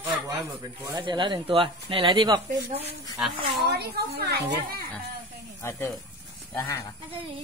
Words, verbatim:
ก็ไว้หมดเป็นตัวแล้วเจอแล้วหนึ่งตัวในไหนที่บอกอ่ะที่เขาขายอ่ะเออเจอแล้วห้าเหรอ